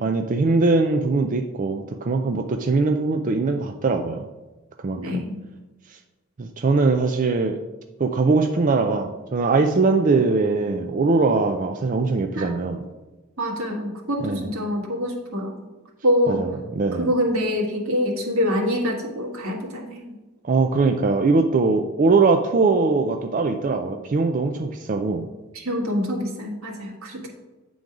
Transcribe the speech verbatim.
많이 또 힘든 부분도 있고 또 그만큼 뭐 또 재밌는 부분도 있는 것 같더라고요. 그만큼. 그래서 저는 사실 또 가보고 싶은 나라가 저는 아이슬란드의 오로라가 사실 엄청 예쁘잖아요. 맞아요. 그것도 네, 진짜 보고 싶어요. 그거, 맞아요. 그거 네네. 근데 되게 준비 많이 해가지고 가야 되잖아요. 어, 그러니까요. 이것도 오로라 투어가 또 따로 있더라고요. 비용도 엄청 비싸고. 비용도 엄청 비싸요. 맞아요. 그렇게.